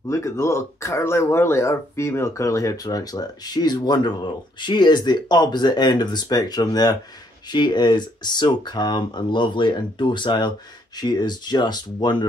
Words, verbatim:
Look at the little curly whirly, our female curly hair tarantula. She's wonderful. She is the opposite end of the spectrum there. She is so calm and lovely and docile. She is just wonderful.